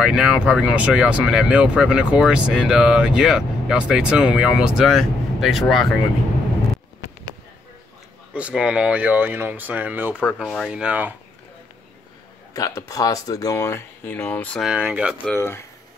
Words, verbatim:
Right now, I'm probably gonna show y'all some of that meal prepping, of course, and uh, yeah, y'all stay tuned. We almost done. Thanks for rocking with me. What's going on, y'all? You know what I'm saying? Meal prepping right now. Got the pasta going. You know what I'm saying? Got the